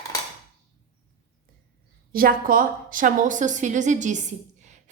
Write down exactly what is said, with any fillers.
Jacó chamou seus filhos e disse: